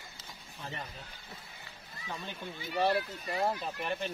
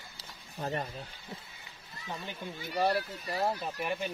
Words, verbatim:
आ जा आ जा। अस्सलाम वालेकुम जी। वालेकुम सलाम। क्या प्यारे